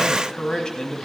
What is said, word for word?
encourage individuals